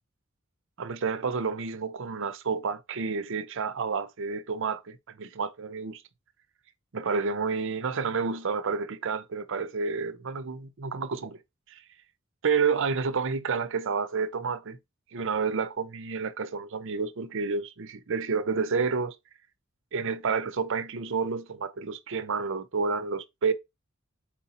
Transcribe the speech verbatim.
A mí también me pasó lo mismo con una sopa que es hecha a base de tomate. A mí el tomate no me gusta. Me parece muy, no sé, no me gusta, me parece picante, me parece, no me, gu- nunca me acostumbré. Pero hay una sopa mexicana que es a base de tomate y una vez la comí en la casa de unos amigos porque ellos hici- la hicieron desde ceros. En el, para esta sopa incluso los tomates los queman, los doran, los pelan